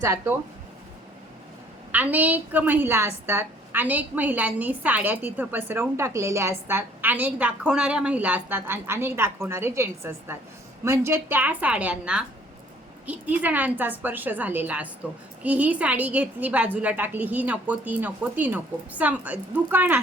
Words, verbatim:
जातो. अनेक महिला असतात, अनेक महिलांनी साड्या तिथं पसरवून टाकलेल्या असतात, अनेक दाखवणाऱ्या महिला असतात आणि अनेक दाखवणारे जेंट्स असतात. म्हणजे त्या साड्यांना किती जणांचा स्पर्श झालेला असतो की ही साडी घेतली बाजूला टाकली, ही नको ती नको ती नको. सम दुकान आहे